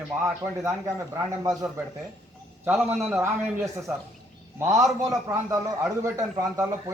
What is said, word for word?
అటువంటి దానికి ఆమె బ్రాండ్ అంబాసిడర్ పెడితే చాలామంది ఉన్నారు. ఆమె ఏం చేస్తారు సార్, మారుమూల ప్రాంతాల్లో అడుగుపెట్టని ప్రాంతాల్లో